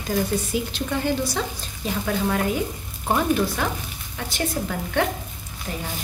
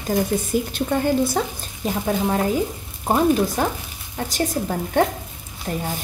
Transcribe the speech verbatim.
तरह से सीख चुका है डोसा। यहाँ पर हमारा ये कॉर्न डोसा अच्छे से बनकर तैयार है।